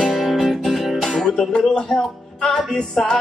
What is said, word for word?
With a little help, I decided